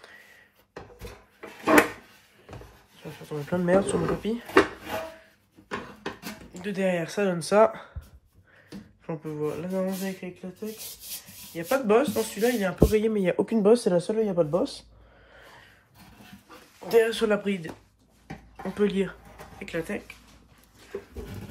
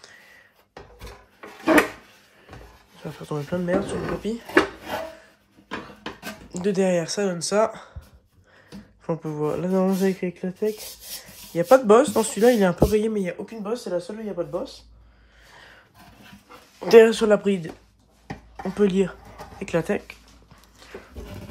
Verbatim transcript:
Ça va tomber plein de merde sur le tapis. De derrière, ça donne ça. On peut voir la avec, avec la tech. Il n'y a pas de bosse dans celui-là, il est un peu rayé, mais il n'y a aucune bosse. C'est la seule où il n'y a pas de bosse. Derrière sur la bride, on peut lire avec la tech.